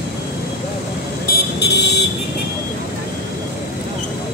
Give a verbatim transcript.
(no speech)